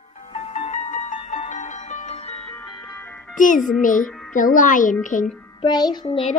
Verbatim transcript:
Disney, The Lion King. Brave little